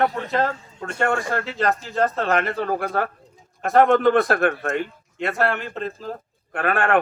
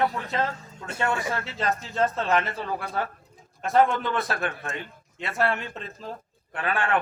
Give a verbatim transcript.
पुढच्या पुढच्या वर्षासाठी जास्तीत जास्त राहण्याचा लोकांचा कसा बंदोबस्त करता येईल याचा आम्ही प्रयत्न करणार आहोत.